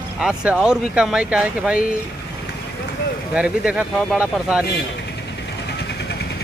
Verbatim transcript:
आज से और भी कमाई का है कि भाई घर भी देखा थोड़ा बड़ा परेशानी है।